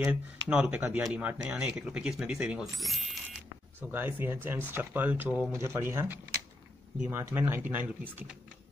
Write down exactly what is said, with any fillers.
ये नौ रुपये का दिया डीमार्ट ने, यानी एक एक रुपये की इसमें भी सेविंग हो चुकी है। सो गाइस ये जेंट्स चप्पल जो मुझे पड़ी है डीमार्ट में नाइन्टी नाइन रुपीज़ की।